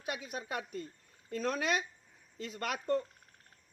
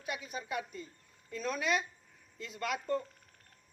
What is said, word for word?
की सरकार थी, इन्होंने इस बात को